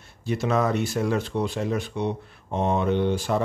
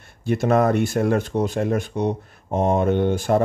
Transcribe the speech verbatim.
जितना रीसेलर्स को, सेलर्स को और सारा